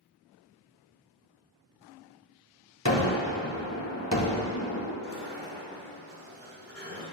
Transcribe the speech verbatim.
(no speech)